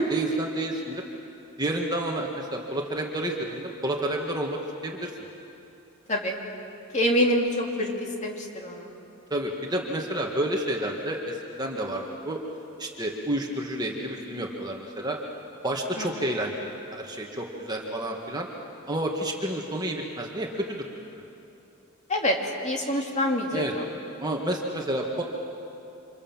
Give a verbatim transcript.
değilsen değilsindir. Diğerinde ama mesela Polat Alemdar'ı izlediğinde Polat Alemdar olmak isteyebilirsin. Tabii. Ki eminim birçok çocuk istemiştir onu. Tabii. Bir de mesela böyle şeylerde eskiden de vardı bu. İşte uyuşturucuyla ilgili bir film yapıyorlar mesela. Başta çok eğlenceli. Her şey çok güzel falan filan. Ama bak hiçbirinin sonu iyi bitmez. Niye? Kötüdür. Evet. İyi sonuçlanmayacak. Evet. Ama mesela, mesela